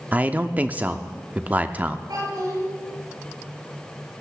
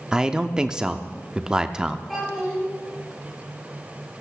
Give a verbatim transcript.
"I don't think so," replied Tom.